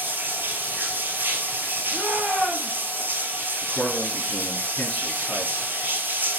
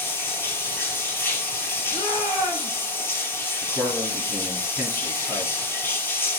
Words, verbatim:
The corner became intensely tight.